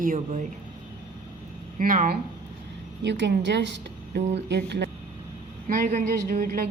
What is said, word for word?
earbud. Now you can just do it like now you can just do it like